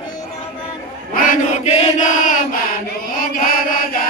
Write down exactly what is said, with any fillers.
मानु किन मानु घर